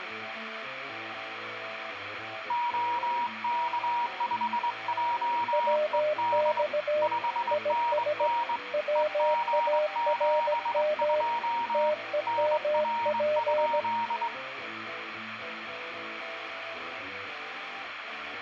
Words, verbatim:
(no speech)